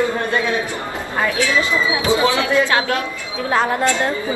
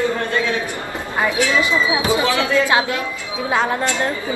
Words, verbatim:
আর এগুলোর সাথে আছে চাবি যেগুলো আলাদা আলাদা